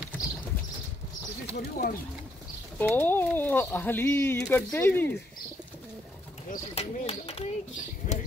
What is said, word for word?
This is for you, Ali. Oh, Ali, you got babies. Yes, you can.